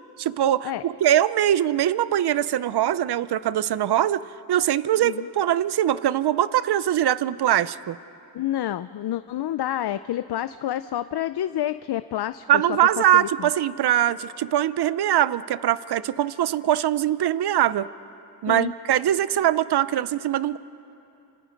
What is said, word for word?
Tipo, É. porque eu mesmo, mesmo a banheira sendo rosa, né? O trocador sendo rosa, eu sempre usei com Uhum. pano ali em cima, porque eu não vou botar a criança direto no plástico. Não, não, não dá. É aquele plástico lá é só pra dizer que é Pra plástico, não só pra vazar, tipo facilitar. assim, pra, tipo, é um impermeável, que é pra ficar, é tipo como se fosse um colchãozinho impermeável. Mas não Sim. quer dizer que você vai botar uma criança em cima de um